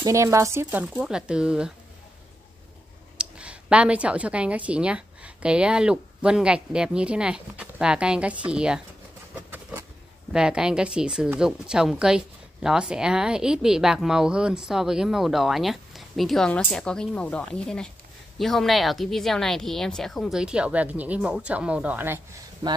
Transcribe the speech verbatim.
Bên em bao ship toàn quốc là từ ba mươi chậu cho các anh các chị nhá. Cái lục vân gạch đẹp như thế này. Và các anh các chị Và các anh các chị sử dụng trồng cây nó sẽ ít bị bạc màu hơn so với cái màu đỏ nhé. Bình thường nó sẽ có cái màu đỏ như thế này. Như hôm nay ở cái video này thì em sẽ không giới thiệu về những cái mẫu chậu màu đỏ này, mà